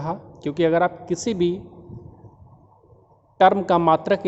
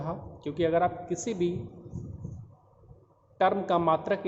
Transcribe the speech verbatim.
क्योंकि अगर आप किसी भी टर्म का मात्रक